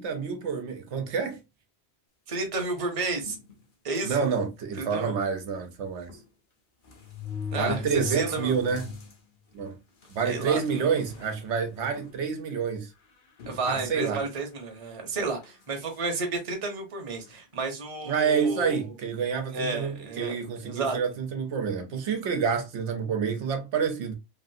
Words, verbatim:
trinta mil por mês. Quanto que é? trinta mil por mês? É isso? Não, não, ele falava mil. mais, não, ele falava mais. Vale ah, trezentos mil, né? Não. Vale sei três lá. milhões? Acho que vai, vale três milhões. Vai, a empresa vale três milhões, é, sei lá. Mas falou que eu recebia trinta mil por mês. Mas o. Ah, é isso aí, que ele ganhava trinta, é, que é, ele conseguia tirar trinta mil por mês. É possível que ele gaste trinta mil por mês, que não dá parecido.